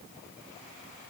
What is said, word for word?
(no speech)